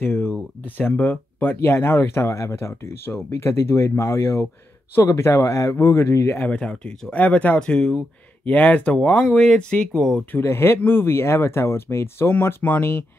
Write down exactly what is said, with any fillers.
to December. But yeah, now we're going to talk about Avatar two. So, because they delayed Mario, so we're going to be talking about, we're going to read Avatar two. So, Avatar two, yeah, it's the long-awaited sequel to the hit movie Avatar. It's made so much money,